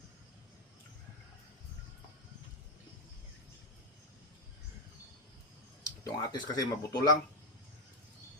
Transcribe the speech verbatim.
Itong atis kasi mabuto lang.